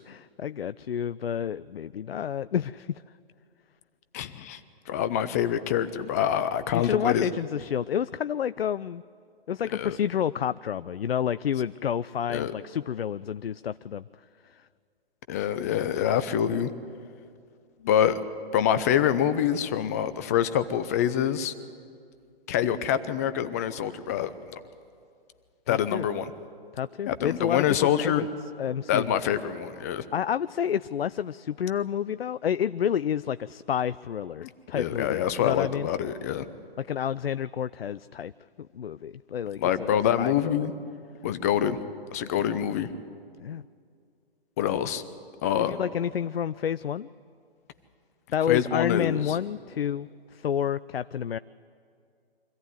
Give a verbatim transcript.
I got you, but maybe not. Maybe not. Bro, that was my favorite character, bro. I, I contemplated. You should watch Agents of S H I E L D. It was kind of like um, it was like yeah. a procedural cop drama. You know, like he would go find yeah. like supervillains and do stuff to them. Yeah, yeah, yeah. I feel you. But bro, my favorite movies from uh, the first couple of phases, Yo, Captain America: The Winter Soldier, bro. That is number one. Top two? Yeah, the, the Winter Soldier, that's my favorite one. Yeah. I, I would say it's less of a superhero movie, though. It really is like a spy thriller type yeah, movie. Yeah, that's what I liked I mean? about it, yeah. Like an Alexander Cortez type movie. Like, like, like bro, that movie movie was golden. It's a golden movie. Yeah. What else? Uh, Did you like anything from Phase one? That was Iron Man one, two, Thor, Captain America.